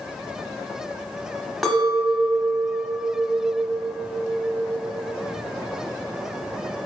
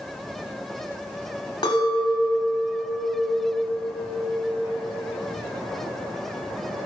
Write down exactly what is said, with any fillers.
(no speech)